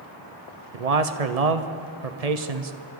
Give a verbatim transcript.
It was her love, her patience,